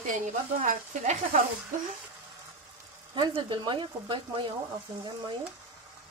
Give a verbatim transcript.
تاني برضه في الاخر هربها. هنزل بالميه، كوبايه ميه اهو او فنجان ميه.